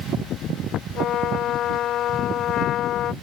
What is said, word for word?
(no speech)